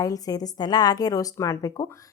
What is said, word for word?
Oil ಸೇರಿಸ್ತಾ ಇಲ್ಲ, ಹಾಗೆ ರೋಸ್ಟ್ ಮಾಡಬೇಕು.